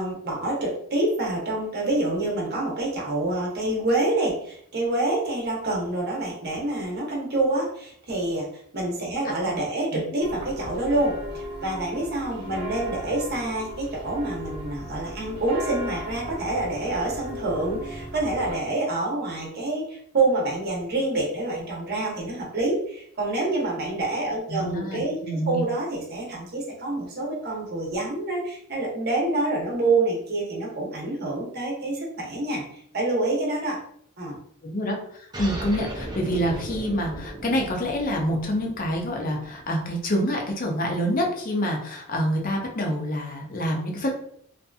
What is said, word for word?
Bỏ trực tiếp vào trong ví dụ như mình có một cái chậu cây quế đi, cây quế, cây rau cần rồi đó bạn, để mà nấu canh chua á, thì mình sẽ, gọi là, để trực tiếp vào cái chậu đó luôn. Và bạn biết sao hông? Mình nên để xa cái chỗ mà mình, gọi là, ăn uống sinh hoạt ra, có thể là để ở sân thượng, có thể là để ở ngoài cái khu mà bạn dành riêng biệt để bạn trồng rau thì nó hợp lý. Còn nếu như mà bạn để ở gần À, cái cái mình khu hiểu. đó thì sẽ thậm chí sẽ có một số cái con ruồi giấm đó, nó l đến đó rồi nó bu này kia thì nó cũng ảnh hưởng tới cái sức khỏe nha, phải lưu ý cái đó đó. Ờ. Đúng rồi đó. Ừm, công nhận. Bởi vì là khi mà cái này có lẽ là một trong những cái, gọi là, à, cái chướng ngại, cái trở ngại lớn nhất khi mà, ờ, người ta bắt đầu là làm những cái phân